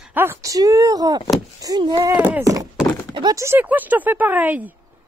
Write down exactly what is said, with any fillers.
Arthur, punaise. Eh ben tu sais quoi, je te fais pareil.